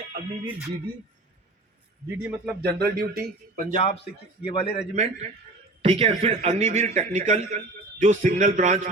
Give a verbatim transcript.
Agniveer GD, GD मतलब general duty, Punjab से ये वाले रेजिमेंट, ठीक है। फिर अग्निवीर टेक्निकल जो सिग्नल ब्रांच